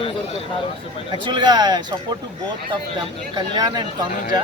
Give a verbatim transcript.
యాక్చువల్గా support to both of them, Kalyan and Tanuja.